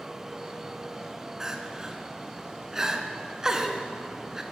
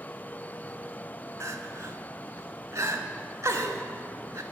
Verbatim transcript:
(no speech)